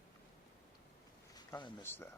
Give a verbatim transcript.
Kind of missed that.